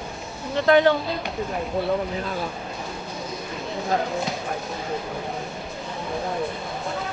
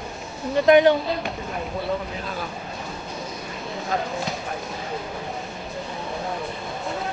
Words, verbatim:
Hindi na tayo lang ulit. Wala kami na nga.